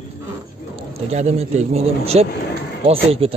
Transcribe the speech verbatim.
Tegadi-mi, tegmaydimi? Ship, bosib ketaman.